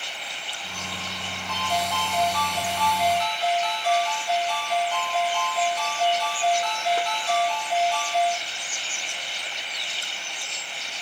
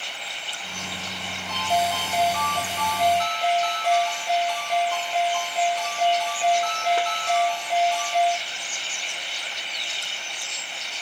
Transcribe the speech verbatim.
(no speech)